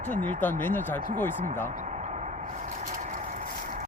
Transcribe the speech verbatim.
일단 매년 잘 피고 있습니다.